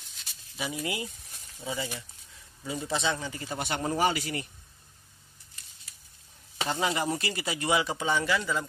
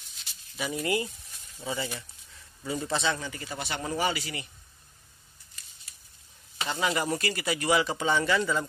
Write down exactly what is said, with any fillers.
Dan ini rodanya belum dipasang, nanti kita pasang manual di sini. Karena nggak mungkin kita jual ke pelanggan dalam